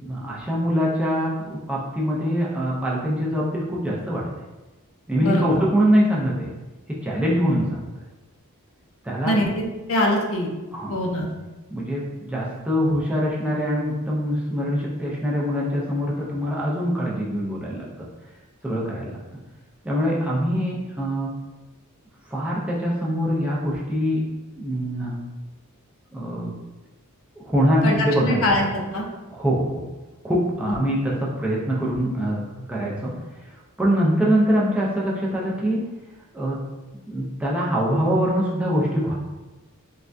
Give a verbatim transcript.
अशा मुलाच्या बाबतीमध्ये अ, पालकांची जबाबदारी खूप जास्त वाढते. नेहमी हे बरोबर. कौतुक म्हणून नाही सांगत आहे. हे चॅलेंज म्हणून सांगतोय. त्याला नाही, नाही. ते ते आलंच की. हां. हो ना. म्हणजे जास्त हुशार असणाऱ्या आणि उत्तम स्मरणशक्ती असणाऱ्या मुलांच्या समोर तर तुम्हाला अजून काळजी घेऊन बोलायला लागतं. सगळं करायला लागतं. त्यामुळे आम्ही अ, फार त्याच्यासमोर ह्या गोष्टी अं, अ, होणार नाहीत हे कटाक्षाने बघायचं. टाळायचं का? हो, हो. खूप हं. आम्ही तसा प्रयत्न करून अ, करायचो. पण नंतर-नंतर आमच्या असं लक्षात आलं की अ, त्याला हावभावावरून सुद्धा गोष्टी